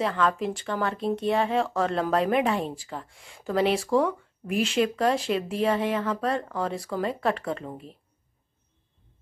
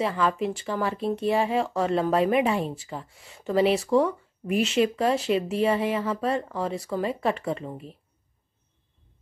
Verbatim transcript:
सकते हैं half inch का मार्किंग किया है और लंबाई में ढाई इंच का। तो मैंने इसको वी शेप का शेप दिया है यहाँ पर और इसको मैं कट कर लूँगी।